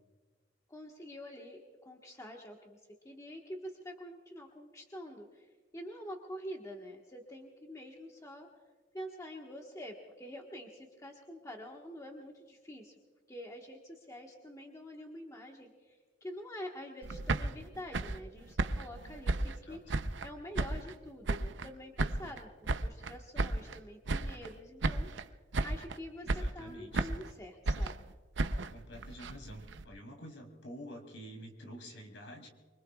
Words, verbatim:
conseguiu ali conquistar já o que você queria e que você vai continuar conquistando. E não é uma corrida, né, você tem que mesmo só pensar em você, porque realmente se ficar se comparando é muito difícil, porque as redes sociais também dão ali uma imagem que não é, às vezes, também verdade, né, a gente só coloca ali o que que Exato. é o melhor de tudo, né. Também passaram por frustrações, também tem erros, então acho que você tá no Exatamente. caminho certo, sabe. Tá completa de razão. Olha, uma coisa boa que me trouxe a idade